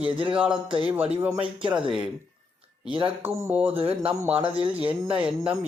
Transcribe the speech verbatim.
எதிர்காலத்தை வடிவமைக்கிறது. இறக்கும் போது நம் மனதில் என்ன எண்ணம்